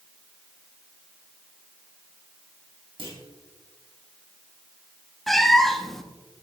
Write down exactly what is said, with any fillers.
(no speech)